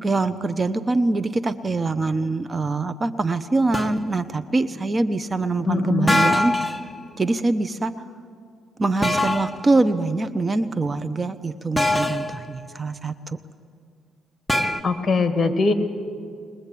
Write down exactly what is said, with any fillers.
Kehilangan pekerjaan tuh kan jadi kita kehilangan, eee, apa, penghasilan. Nah, tapi saya bisa menemukan kebahagiaan, jadi saya bisa menghabiskan waktu lebih banyak dengan keluarga, itu mungkin contohnya, salah satu. Oke, jadi